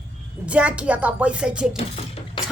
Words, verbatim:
जा की आता बैसायचे की